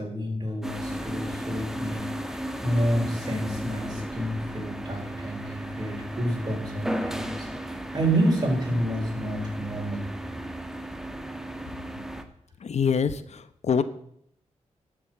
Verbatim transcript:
The window was beautiful, no sense masking full dark and it put goosebumps on my eyes. I knew something was not normal. Yes, coat